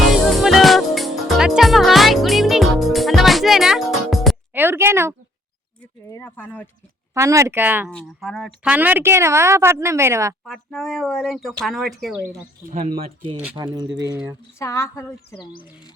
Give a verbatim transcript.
Lachamma hi good evening. అంత మంచిదేనా? ఎవరికైనా పనవాడికా? పనవాడికేనావా పట్నం పోయినవా? పట్నమే పోలే, ఇంకా పనవాడికే పోయినా. పని ఉండి చేపలు వచ్చారండి.